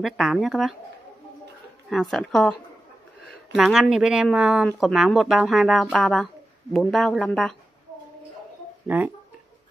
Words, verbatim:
Biết tám nha các bác. Hàng sẵn kho. Máng ăn thì bên em có máng một bao, hai bao, ba bao, bốn bao, năm bao. Đấy.